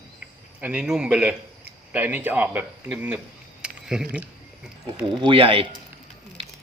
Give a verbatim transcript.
อันนี้นุ่มไปเลยแต่อันนี้จะออกแบบหนึบๆโอ้โหปูใหญ่